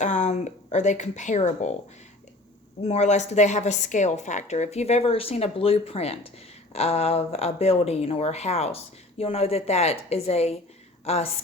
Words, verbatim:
um, are they comparable? More or less, do they have a scale factor? If you've ever seen a blueprint of a building or a house, you'll know that that is a, a